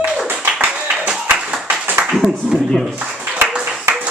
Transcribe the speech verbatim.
Thank you.